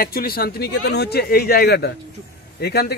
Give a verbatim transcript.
actually Santiniketan হচ্ছে এই জায়গাটা, এখান থেকে